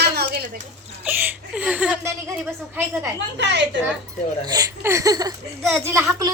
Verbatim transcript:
कामावर गेलं तरी घरी बसून खायचं काय मग काय तर जिला हाकलून